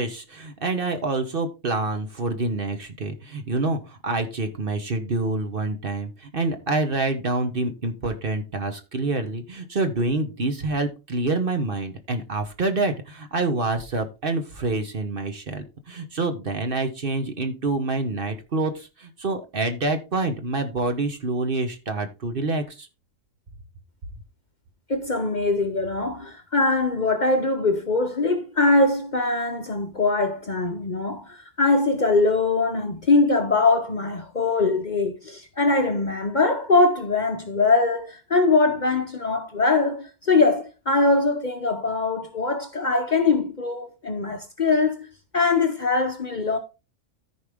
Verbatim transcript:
Yes, and I also plan for the next day. You know, I check my schedule one time and I write down the important task clearly. So doing this help clear my mind, and after that I wash up and freshen myself. So then I change into my night clothes. So at that point my body slowly start to relax. It's amazing, you know. And what I do before sleep, I spend some quiet time, you know. I sit alone and think about my whole day. And I remember what went well and what went not well. So, yes, I also think about what I can improve in my skills, and this helps me learn